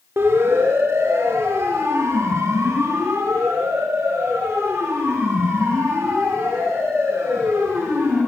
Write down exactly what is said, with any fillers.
(no speech)